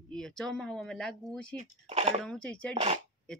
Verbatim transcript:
ये चौमा हुआ में लागू छि करडों ऊंचे चढ़ी ये